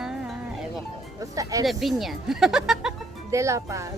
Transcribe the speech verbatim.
Ah, ewan ko. Basta S. De Binyan. De La Paz.